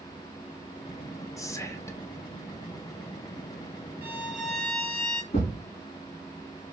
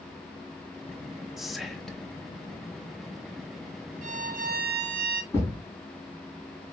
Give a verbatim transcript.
Sad.